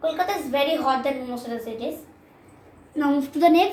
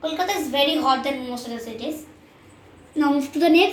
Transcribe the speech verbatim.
Kolkata is very hot than most of the cities. Now move to the next.